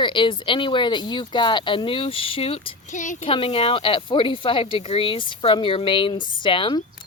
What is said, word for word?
is anywhere that you've got a new shoot coming out at forty-five degrees from your main stem.